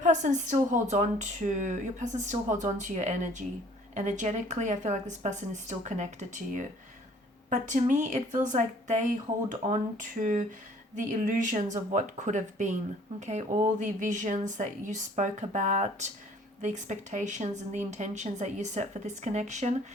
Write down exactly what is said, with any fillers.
person still holds on to, your person still holds on to your energy. Energetically, I feel like this person is still connected to you. But to me, it feels like they hold on to the illusions of what could have been, okay? All the visions that you spoke about, the expectations and the intentions that you set for this connection,